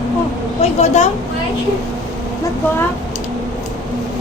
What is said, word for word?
Oh, why go down? Why? Not go up?